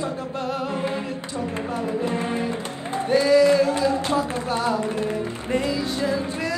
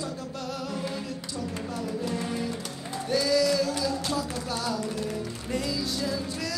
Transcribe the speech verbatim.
Talk about it, talk about it. They will talk about it. Nations will